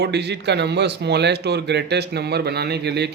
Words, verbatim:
दो डिजिट का number smallest और ग्रेटेस्ट नंबर बनाने के लिए